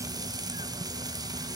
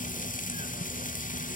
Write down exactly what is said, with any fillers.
(no speech)